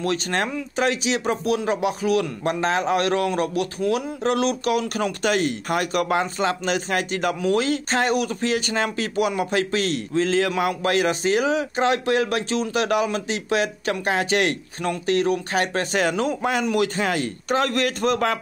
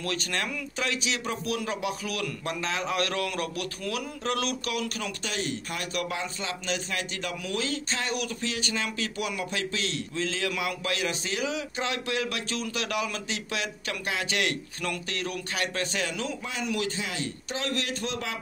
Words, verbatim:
มวยชนะไตรเจียประปุนระบคลุนบรรดาลอยโรงระบุทุนระลูดโกนขนมไตหายกบานสลับในไงจีดับมวยไทยอุตเพียชนะปีปอนมาไพปีวิลเลียมมังใบรัสเซียกลายเป็นบรรจุเตอร์ดอลมันตีเป็ดจำกาเจขนมตีรวมไข่เปรเซนุบ้านมวยไทยกลายเวทเพื่อบา